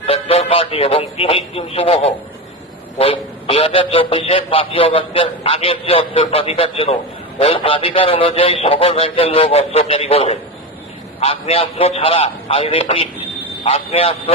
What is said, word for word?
Central party এবং TV team সমূহ ওই দুই হাজার চব্বিশের পাঁচই অগস্টের আগের যে অস্ত্রের প্রাধিকার ছিল ওই প্রাধিকার অনুযায়ী সকল ব্যাংকের লোক অস্ত্র ক্যারি করবে। আগ্নেয়াস্ত্র ছাড়া, আমি রিপিট, আগ্নেয়াস্ত্র